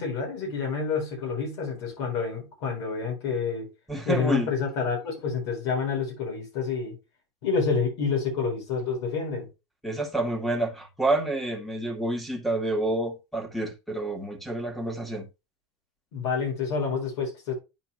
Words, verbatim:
celulares y que llamen los ecologistas. Entonces, cuando ven, cuando vean que tienen una Muy empresa Taracos, pues entonces llaman a los ecologistas y, y los, ele- y los ecologistas los defienden. esa está muy buena. Juan, eh, me llegó visita, debo partir, pero muy chévere la conversación. Vale, entonces hablamos después, que estés